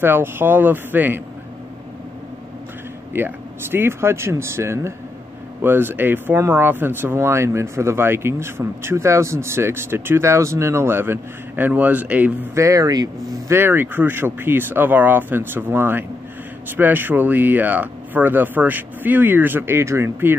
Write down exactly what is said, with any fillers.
F L Hall of Fame. Yeah, Steve Hutchinson was a former offensive lineman for the Vikings from two thousand six to two thousand eleven and was a very, very crucial piece of our offensive line, especially uh, for the first few years of Adrian Peterson.